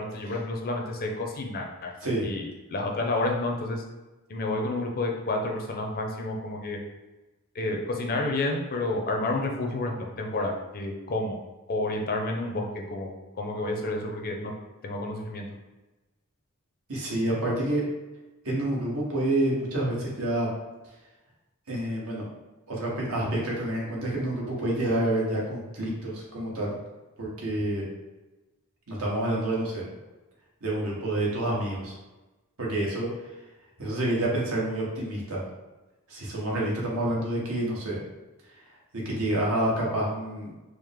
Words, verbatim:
Yo, por ejemplo, solamente sé cocinar Sí. y las otras labores no, entonces si me voy con un grupo de cuatro personas máximo, como que eh, cocinar bien, pero armar un refugio, por ejemplo, temporal, eh, ¿cómo? O orientarme en un bosque, ¿cómo? ¿Cómo que voy a hacer eso? Porque no tengo conocimiento. Y sí, aparte que en un grupo puede muchas veces ya, eh, bueno, otro aspe- aspecto a tener en cuenta es que en un grupo puede llegar a haber ya conflictos como tal, porque no estamos hablando de, no sé, de un grupo de tus amigos, porque eso, eso sería ya pensar muy optimista. Si somos realistas, estamos hablando de que, no sé, de que llegas a capaz